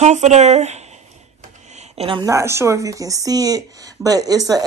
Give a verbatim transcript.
comforter. And I'm not sure if you can see it, but it's a